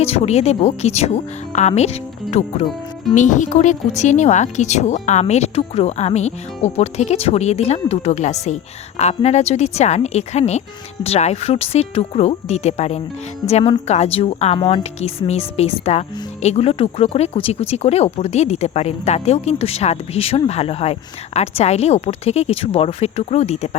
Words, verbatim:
ছড়িয়ে দেব কিছু আমের টুকরো। মিহি করে কুচিয়ে নেওয়া কিছু আমের টুকরো আমি ওপর থেকে ছড়িয়ে দিলাম দুটো গ্লাসেই। আপনারা যদি চান এখানে ড্রাই ফ্রুটসের টুকরো দিতে পারেন, যেমন কাজু, আমন্ড, কিশমিশ, পেস্তা, এগুলো টুকরো করে কুচি কুচি করে ওপর দিয়ে দিতে পারেন, তাতেও কিন্তু স্বাদ ভীষণ ভালো হয়। আর চাইলে ওপর থেকে কিছু বরফের টুকরোও দিতে পারেন।